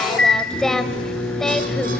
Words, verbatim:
I love them. They cook